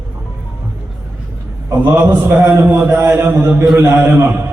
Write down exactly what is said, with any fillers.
അല്ലാഹു സുബ്ഹാനഹു വ തആല മുദബ്ബിറുൽ ആലമാണ്.